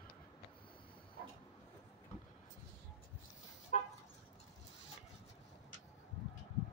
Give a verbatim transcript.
(no speech)